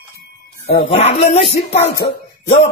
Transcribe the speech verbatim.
पण आपलं नशीब पालथं. जेव्हा